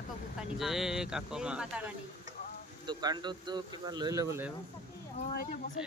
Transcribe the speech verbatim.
যে কাকমা দোকানটো কিবা লৈ ল'ব লাগিব।